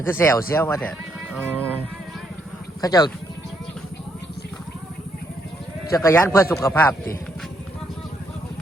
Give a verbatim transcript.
คือแซวเสียวมาแต่เขาเจ้าจักรยานเพื่อสุขภาพติ